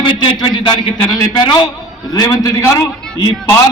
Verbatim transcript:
పెట్టేటువంటి దానికి తెరలేపారో రేవంత్ రెడ్డి గారు ఈ